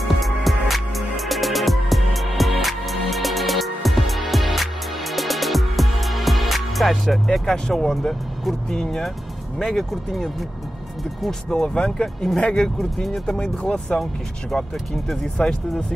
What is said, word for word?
Caixa é caixa onda, curtinha, mega curtinha de, de curso de alavanca e mega curtinha também de relação, que isto esgota quintas e sextas assim